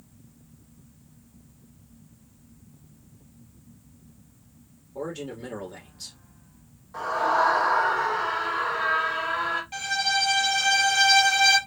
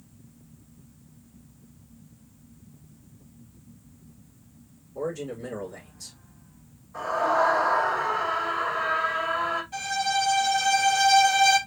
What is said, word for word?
Origin of mineral veins.